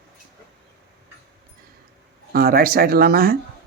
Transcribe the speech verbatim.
हाँ right side लाना है।